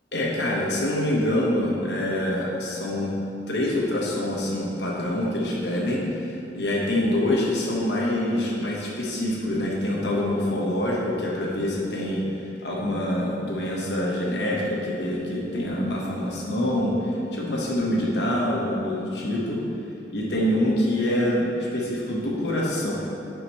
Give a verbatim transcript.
É, cara, se eu não me engano, é, são três ultrassom assim padrão que eles pedem, e aí tem dois que são mais, mais específicos, né? Que tem o tal do morfológico, que é para ver se tem alguma doença genética que, que tenha má formação, tipo uma síndrome de Down ou coisa do tipo, e tem um que é específico do coração.